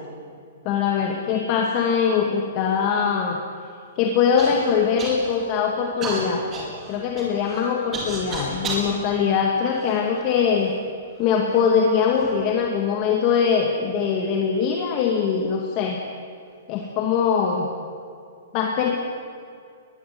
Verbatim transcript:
para ver qué pasa en, en cada... qué puedo resolver con cada oportunidad. Creo que tendría más oportunidades. La inmortalidad creo que es algo que me podría aburrir en algún momento de, de, de mi vida y no sé, es como va a ser